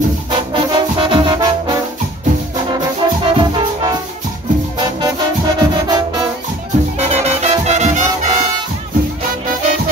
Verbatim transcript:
(no speech)